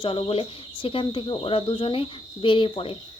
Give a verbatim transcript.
চলো বলে সেখান থেকে ওরা দুজনে বেরিয়ে পড়ে।